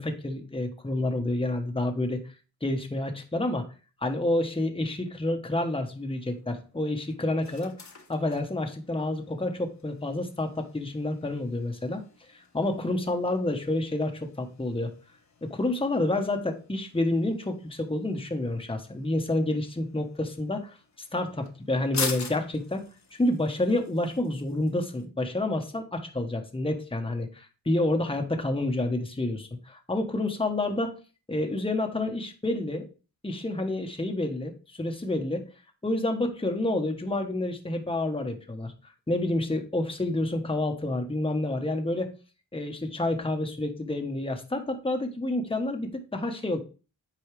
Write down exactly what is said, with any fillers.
fakir, eee, kurumlar oluyor genelde daha böyle gelişmeye açıklar ama hani o şey eşiği kırar, kırarlarsa yürüyecekler. O eşiği kırana kadar affedersin açlıktan ağzı kokan çok fazla startup girişimler falan oluyor mesela. Ama kurumsallarda da şöyle şeyler çok tatlı oluyor. E, kurumsallarda ben zaten iş verimliliğinin çok yüksek olduğunu düşünmüyorum şahsen. Bir insanın gelişim noktasında startup gibi hani böyle gerçekten çünkü başarıya ulaşmak zorundasın. Başaramazsan aç kalacaksın. Net yani hani bir orada hayatta kalma mücadelesi veriyorsun. Ama kurumsallarda e, üzerine atanan iş belli. İşin hani şeyi belli, süresi belli. O yüzden bakıyorum ne oluyor? Cuma günleri işte happy hour'lar yapıyorlar. Ne bileyim işte ofise gidiyorsun kahvaltı var, bilmem ne var. Yani böyle e, işte çay kahve sürekli demli. Ya startuplardaki bu imkanlar bir tık daha şey